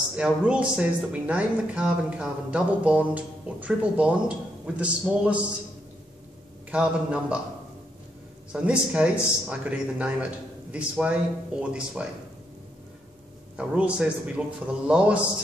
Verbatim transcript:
Our rule says that we name the carbon-carbon double bond or triple bond with the smallest carbon number. So in this case, I could either name it this way or this way. Our rule says that we look for the lowest